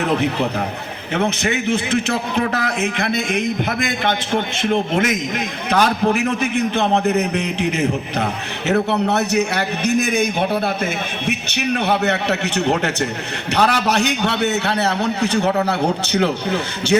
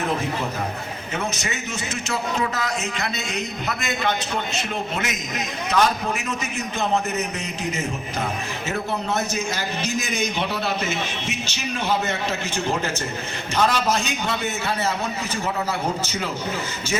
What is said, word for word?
অভিজ্ঞতা এবং সেই দুষ্টু চক্রটা এইখানে এইভাবে কাজ করছিল বলেই তার পরিণতি কিন্তু আমাদের এই মেয়েটির এই হত্যা। এরকম নয় যে একদিনের এই ঘটনাতে বিচ্ছিন্নভাবে একটা কিছু ঘটেছে, ধারাবাহিকভাবে এখানে এমন কিছু ঘটনা ঘটছিল যে